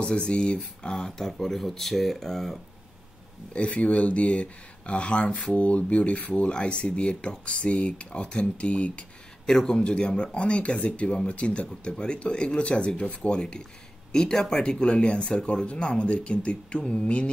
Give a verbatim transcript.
Possessive, তারপরে হচ্ছে এফইউএল দিয়ে হার্মফুল, বিউটিফুল, আইসি দিয়ে টক্সিক, অথেন্টিক, এরকম যদি আমরা অনেক অ্যাডজেক্টিভ আমরা চিন্তা করতে পারি, তো এগুলো হচ্ছে অ্যাডজেক্টিভ অফ কোয়ালিটি। এইটা পার্টিকুলারলি অ্যান্সার করার জন্য আমাদের কিন্তু একটু মিনিং